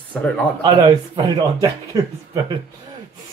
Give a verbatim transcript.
I don't like that. I know, spread it on deck. Spread